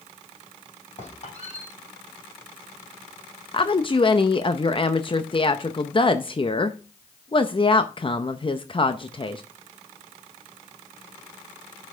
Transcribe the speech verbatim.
Haven't you any of your amateur theatrical duds here? Was the outcome of his cogitation.